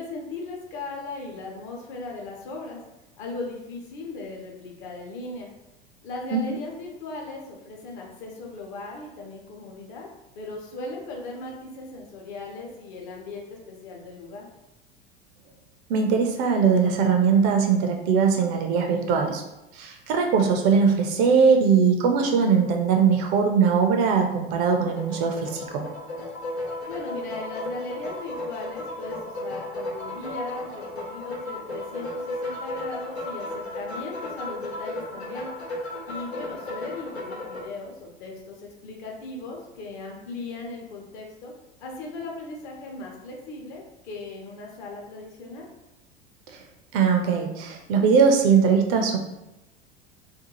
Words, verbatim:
Sentir la escala y la atmósfera de las obras, algo difícil de replicar en línea. Las galerías virtuales ofrecen acceso global y también comodidad, pero suelen perder matices sensoriales y el ambiente especial del lugar. Me interesa lo de las herramientas interactivas en galerías virtuales. ¿Qué recursos suelen ofrecer y cómo ayudan a entender mejor una obra comparado con el museo físico? Bueno, mira, en las galerías virtuales puedes usar cronología, recorridos de trescientos sesenta grados y acercamientos a los detalles también. Y bueno, suelen incluir videos o textos explicativos que amplían el contexto, haciendo el aprendizaje más flexible que en una sala tradicional. Ah, ok. Los videos y entrevistas son